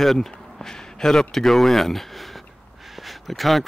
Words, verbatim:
head, head up to go in. The concrete